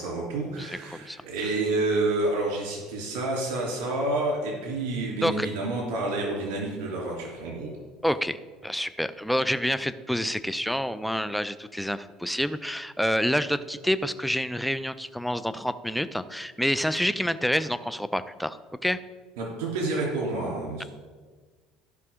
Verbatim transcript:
avant tout C'est cool ça. et heu, alors j'ai cité ça, ça, ça et puis bien Donc, évidemment par l'aérodynamique de la voiture, en gros. OK, bah, super. Bah, donc j'ai bien fait de poser ces questions, au moins là j'ai toutes les infos possibles. Heu, là je dois te quitter parce que j'ai une réunion qui commence dans trente minutes, mais c'est un sujet qui m'intéresse donc on se reparle plus tard. OK? Donc tout plaisir est pour moi, hein, monsieur.